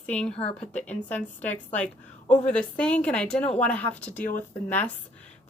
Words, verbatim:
seeing her put the incense sticks like over the sink, and I didn't want to have to deal with the mess